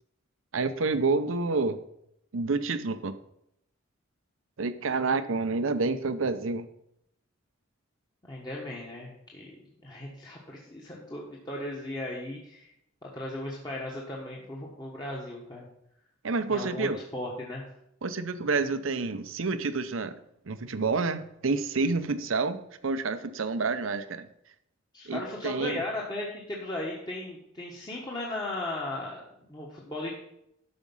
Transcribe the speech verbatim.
Aí foi o gol do, do título, pô. Falei, caraca, mano, ainda bem que foi o Brasil. Ainda bem, né? Que a gente tá precisando de uma vitóriazinha aí pra trazer uma esperança também pro, pro Brasil, cara. É, mas pô, Em você algum outro viu? esporte, né? Pô, você viu que o Brasil tem cinco títulos na, no futebol, né? Tem seis no futsal. Os, pô, os caras do futsal são bravos demais, cara. E Cara, o futsal tem. ganharam até que temos aí, tem, tem cinco, né, na, no futebol